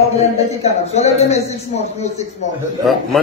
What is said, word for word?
Six modes, six modes.